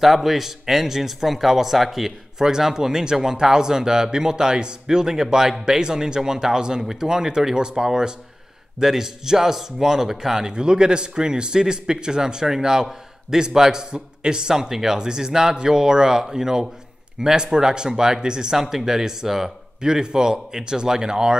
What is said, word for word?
established engines from Kawasaki. For example, Ninja one thousand, uh, Bimota is building a bike based on Ninja one thousand with two hundred thirty horsepower that is just one of a kind. If you look at the screen, you see these pictures I'm sharing now, this bike is something else. This is not your, uh, you know, mass production bike. This is something that is uh, beautiful. It's just like an art.